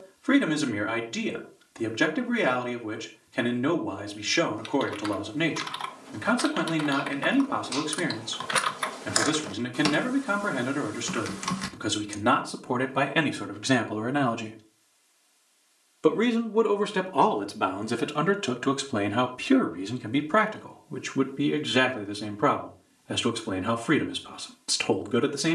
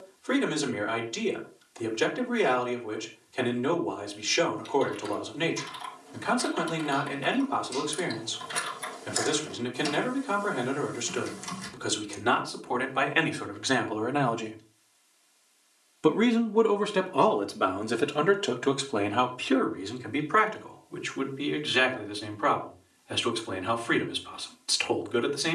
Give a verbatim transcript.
freedom is a mere idea, the objective reality of which can in no wise be shown according to laws of nature, and consequently not in any possible experience. And for this reason it can never be comprehended or understood, because we cannot support it by any sort of example or analogy. But reason would overstep all its bounds if it undertook to explain how pure reason can be practical, which would be exactly the same problem as to explain how freedom is possible. It's told good at the same